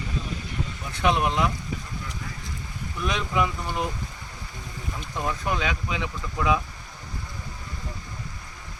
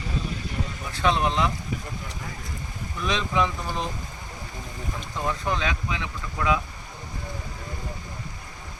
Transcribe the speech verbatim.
వర్షాల వల్ల కొల్లేరు ప్రాంతంలో అంత వర్షం లేకపోయినప్పటికీ కూడా